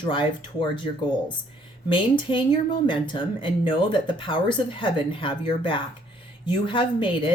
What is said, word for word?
drive towards your goals. Maintain your momentum and know that the powers of heaven have your back. You have made it.